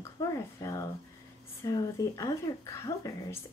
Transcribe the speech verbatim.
chlorophyll. So the other colors